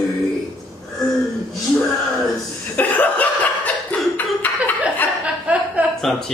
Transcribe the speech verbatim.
Yes! Stop